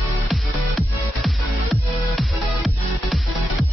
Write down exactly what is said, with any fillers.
(no speech)